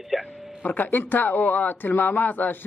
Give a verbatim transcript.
marka inta oo tilmaamaha